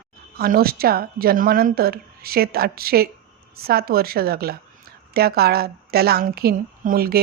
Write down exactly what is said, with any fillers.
अनोशच्या जन्मानंतर शेत आठशे सात वर्ष जगला. त्या काळात त्याला आणखीन मुलगे